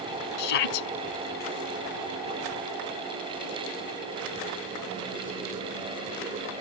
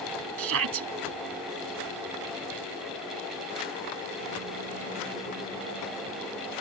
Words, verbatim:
Shit.